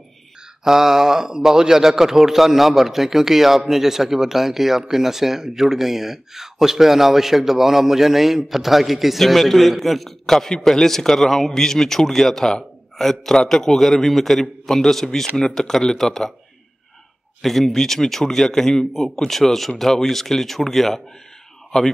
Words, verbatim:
बहुत ज़्यादा कठोरता ना बरतें, क्योंकि आपने जैसा कि बताया कि आपकी नसें जुड़ गई हैं, उस पर अनावश्यक दबाव ना, मुझे नहीं पता कि किस तरह मैं तो एक काफ़ी पहले से कर रहा हूँ, बीच में छूट गया था। त्राटक वगैरह भी मैं करीब पंद्रह से बीस मिनट तक कर लेता था, लेकिन बीच में छूट गया, कहीं कुछ असुविधा हुई इसके लिए छूट गया।